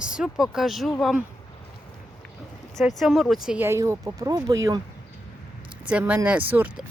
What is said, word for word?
все покажу вам. Це в цьому році я його попробую. Це в мене сорт